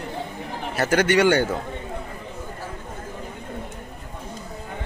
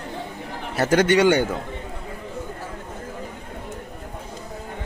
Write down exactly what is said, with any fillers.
হাতেরে দিবেন লাগে তো